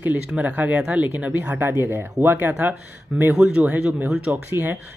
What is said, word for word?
की लिस्ट में रखा गया था, लेकिन अभी हटा दिया गया है। हुआ क्या था, मेहुल जो है जो मेहुल चौकसी हैं